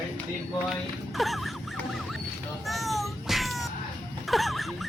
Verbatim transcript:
Birthday boy.